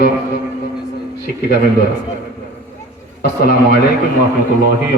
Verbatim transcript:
শিক্ষিকাবৃন্দ, আসসালামু আলাইকুম ওয়া রাহমাতুল্লাহি